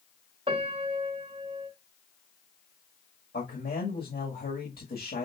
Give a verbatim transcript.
Our command was now hurried to the Shiloh